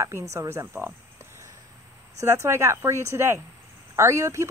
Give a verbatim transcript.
being so resentful. So that's what I got for you today. Are you a people